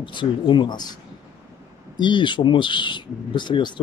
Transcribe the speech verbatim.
у нас. И что мы быстрее